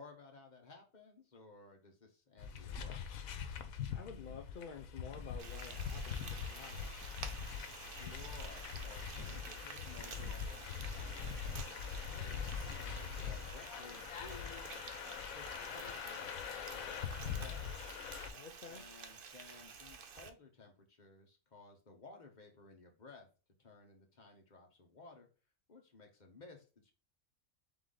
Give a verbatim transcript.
More about how that happens, or does this answer your question? I would love to learn some more about why it happens. Okay. And then these colder temperatures cause the water vapor in your breath to turn into tiny drops of water, which makes a mist that you